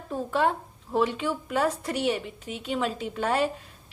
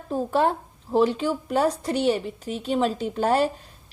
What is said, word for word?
to का whole cube plus three A B, three की multiply